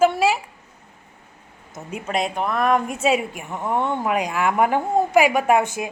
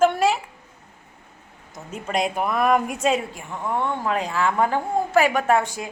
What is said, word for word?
તમને? તો દીપડાએ તો આમ વિચાર્યું કે હા મળે, આ મને શું ઉપાય બતાવશે.